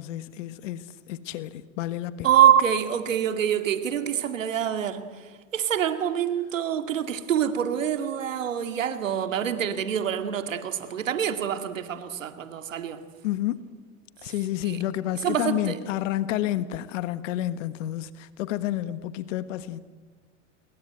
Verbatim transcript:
Es, es, es, es chévere, vale la pena. Ok, ok, ok, ok. Creo que esa me la voy a ver. Esa en algún momento creo que estuve por verla o y algo me habré entretenido con alguna otra cosa, porque también fue bastante famosa cuando salió. Ujú. Sí, sí, sí. Lo Sí. que pasa es Son que también bastante. arranca lenta, arranca lenta, entonces toca tener un poquito de paciencia.